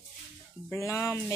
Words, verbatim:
blanc